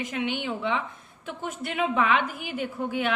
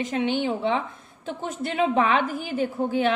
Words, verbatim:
नहीं होगा तो कुछ दिनों बाद ही देखोगे